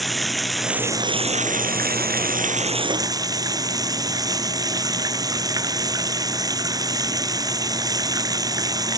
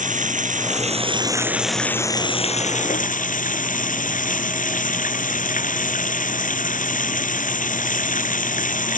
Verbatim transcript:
(no speech)